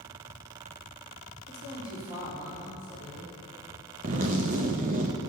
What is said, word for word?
It's going too far, Mom, said Lily.